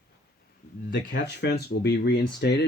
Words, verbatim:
The catch fence will be reinstated.